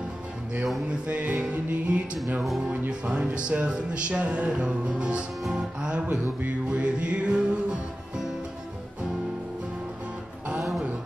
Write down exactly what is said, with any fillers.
And the only thing you need to know when you find yourself in the shadows, I will be with you.